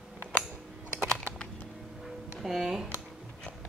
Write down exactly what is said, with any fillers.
Okay.